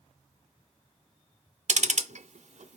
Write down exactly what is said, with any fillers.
(no speech)